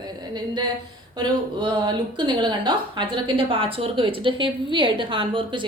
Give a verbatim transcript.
ഇതിൻ്റെ ഒരു ലുക്ക് നിങ്ങൾ കണ്ടോ, അജ്രക്കിൻ്റെ പാച്ച് വർക്ക് വെച്ചിട്ട് ഹെവി ആയിട്ട് ഹാൻഡ് വർക്ക്